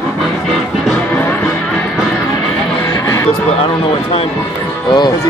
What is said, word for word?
This, but I don't know what time. Oh.